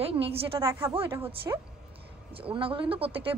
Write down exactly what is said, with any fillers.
next যেটা দেখাবো এটা হচ্ছে ওড়নাগুলো কিন্তু প্রত্যেকটাই